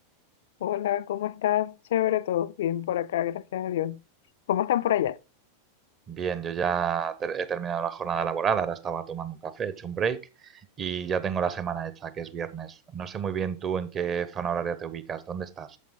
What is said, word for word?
Hola, ¿cómo estás? Chévere, todo bien por acá, gracias a Dios. ¿Cómo están por allá? Bien, yo ya ter- he terminado la jornada laboral, ahora estaba tomando un café, he hecho un break y ya tengo la semana hecha, que es viernes. No sé muy bien tú en qué zona horaria te ubicas, ¿dónde estás?